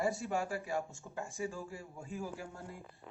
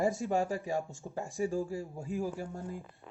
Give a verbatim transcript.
जाहिर सी बात है कि आप उसको पैसे दोगे, वही हो गया मनी